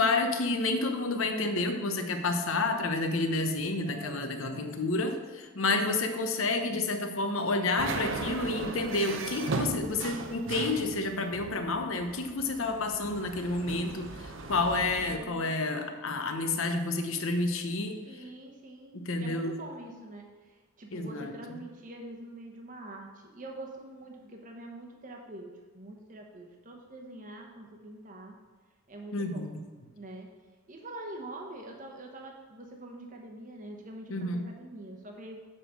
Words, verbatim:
Claro que nem todo mundo vai entender o que você quer passar através daquele desenho, daquela, daquela pintura, mas você consegue, de certa forma, olhar para aquilo e entender o que, que você, você entende, seja para bem ou para mal, né? O que, que você estava passando naquele momento, qual é, qual é a, a mensagem que você quis transmitir, Sim, sim. É muito entendeu? bom isso, né? Tipo, você Exato. transmitir às vezes no meio de uma arte. E eu gosto muito, porque pra mim é muito terapêutico, muito terapêutico. Tanto desenhar quanto pintar é muito bom, Uhum. né? E falar em hobby, eu tava, eu tava, você falou de academia, né? Antigamente eu fazia Uhum. academia, só que aí